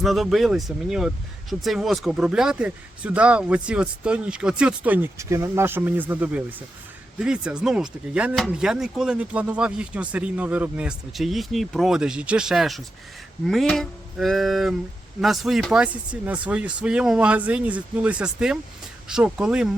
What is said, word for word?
знадобилися мені, от, щоб цей воск обробляти, сюди оці от стойнички, оці от стойнички на що мені знадобилися. Дивіться, знову ж таки, я, не, я ніколи не планував їхнього серійного виробництва, чи їхньої продажі, чи ще щось. Ми е, на своїй пасіці, на свої, в своєму магазині зіткнулися з тим, що коли